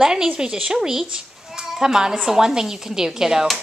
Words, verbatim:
Let Anees reach it. She'll reach. Come on, it's the one thing you can do, kiddo.